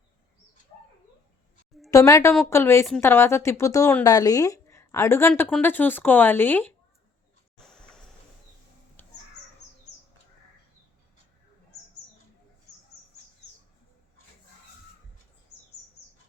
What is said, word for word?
Tomato ముక్కలు వేసిన తర్వాత తిప్పుతూ ఉండాలి, అడుగంటకుండా చూసుకోవాలి.